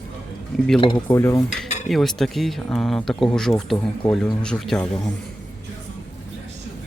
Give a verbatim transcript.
білого кольору. І ось такий, а, такого жовтого кольору, жовтявого.